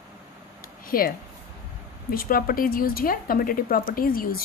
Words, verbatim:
here. Which property is used here? Commutative property is used